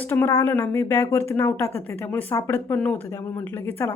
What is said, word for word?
Customer आलं ना, मी बॅगवरती नाव टाकत नाही, त्यामुळे सापडत पण नव्हतं. त्यामुळे म्हटलं की चला